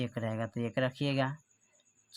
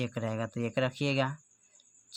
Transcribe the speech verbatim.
एक रहेगा तो एक रखिएगा।